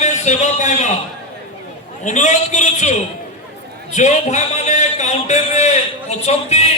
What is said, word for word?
सेवा पाइबा अनुरोध करुछु जो भाई माने काउंटर रे अछंती